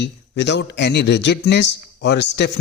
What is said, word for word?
without any rigidness or stiffness.